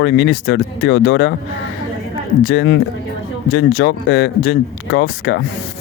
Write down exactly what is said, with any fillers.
Foreign Minister Teodora Jen, Jenjo, uh, Jankowska.